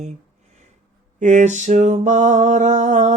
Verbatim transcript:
യേശു മാറാ